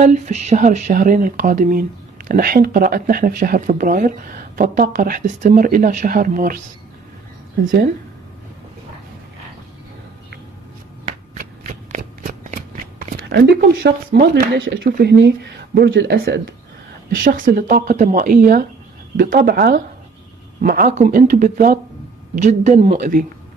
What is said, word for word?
في الشهر الشهرين القادمين. الحين قراءتنا احنا في شهر فبراير، فالطاقة راح تستمر إلى شهر مارس. زين، عندكم شخص ما أدري ليش أشوف هني برج الأسد، الشخص اللي طاقته مائية بطبعه معاكم انتو بالذات جدا مؤذي.